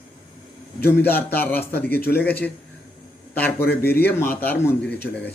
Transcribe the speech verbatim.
জমিদার তার রাস্তা দিকে চলে গেছে, তারপরে বেরিয়ে মা তার মন্দিরে চলে গেছে।